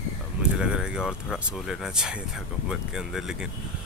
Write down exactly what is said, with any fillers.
मुझे लग रहा है कि और थोड़ा सो लेना चाहिए था कंबल के अंदर, लेकिन